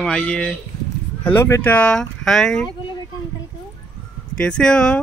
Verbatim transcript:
आइए। हेलो बेटा, हाय। बोलो बेटा अंकल को। कैसे हो?